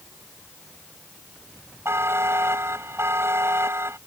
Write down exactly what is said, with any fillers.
(no speech)